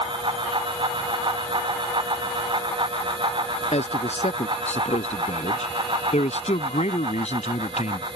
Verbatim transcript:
As to the second supposed advantage, there is still greater reason to entertain